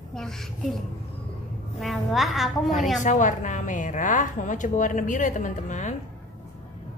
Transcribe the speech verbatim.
Merah, aku mau Marissa warna merah, Mama coba warna biru ya teman-teman.